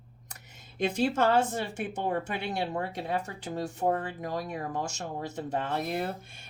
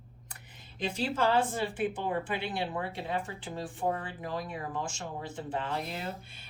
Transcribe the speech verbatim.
If you positive people were putting in work and effort to move forward, knowing your emotional worth and value,